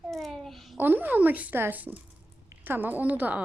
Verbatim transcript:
Evet. Onu mu almak istersin? Tamam, onu da al.